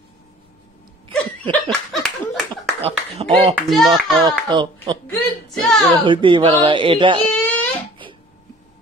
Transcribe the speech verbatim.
Good oh, job! No. Good job!